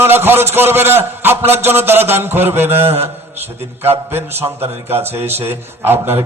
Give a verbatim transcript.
খরচ করবে না, আপনার জন্য তারা দান করবে না। সেদিন কাঁদবেন সন্তানের কাছে এসে, আপনার